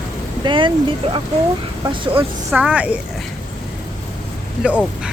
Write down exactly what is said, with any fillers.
Then, dito ako pasuot sa loob.